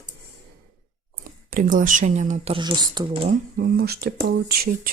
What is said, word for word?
Приглашение на торжество вы можете получить.